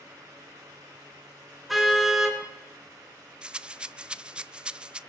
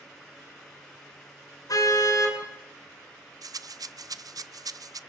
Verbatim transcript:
(no speech)